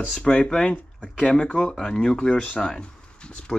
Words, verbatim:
Spray paint, a chemical, a nuclear sign. Let's put